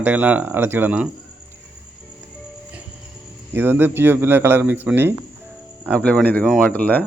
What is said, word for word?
அட்டைகள்லாம் அடைச்சிக்கிடணும். இது வந்து பிஓபியில் colour mix பண்ணி அப்ளை பண்ணியிருக்கோம் வாட்டரில்.